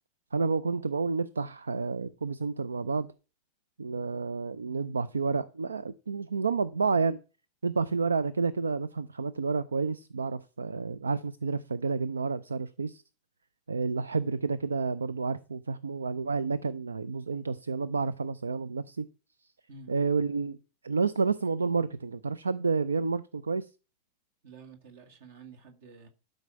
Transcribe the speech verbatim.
فأنا بقى كنت بقول نفتح آه، كوبي سنتر مع بعض، ن- نطبع فيه ورق، ما مش نظام مطبعة يعني، نطبع فيه الورق. أنا كده كده بفهم في خامات الورق كويس، بعرف آه، عارف ناس كتير في الرجالة جبنا ورق بسعر رخيص. آه، الحبر كده كده برضو عارفه وفاهمه، وأنواع المكن هيبوظ امتى، الصيانات بعرف أنا صيانه بنفسي. مم. آه، وال- ناقصنا بس موضوع الماركتينج. ما تعرفش حد بيعمل ماركتينج كويس؟ لا ما تقلقش، انا عندي حد